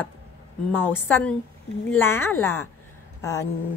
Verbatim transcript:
Màu xanh lá là uh,